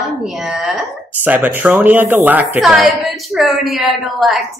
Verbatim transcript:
Cybertronia galactica. Cybertronia galactica.